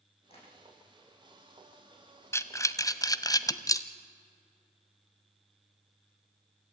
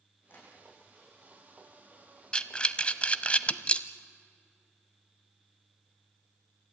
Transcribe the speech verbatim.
(no speech)